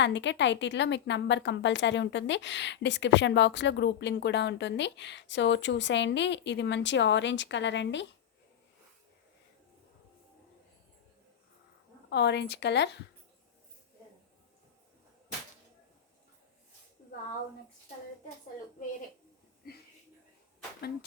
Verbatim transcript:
అందుకే టైటిల్లో మీకు నంబర్ కంపల్సరీ ఉంటుంది, డిస్క్రిప్షన్ బాక్స్లో గ్రూప్ లింక్ కూడా ఉంటుంది. సో చూసేయండి. ఇది మంచి ఆరెంజ్ కలర్ అండి, orange colour. Wow, next colour అయితే అసలు వేరే మంచి